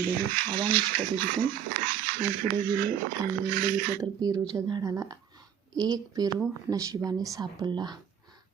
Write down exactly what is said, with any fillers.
आबा निघतात तिथून आणि पुढे गेले आणि बघितलं तर पेरूच्या झाडाला एक पेरू नशिबाने सापडला.